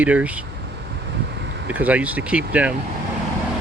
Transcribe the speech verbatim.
because I used to keep them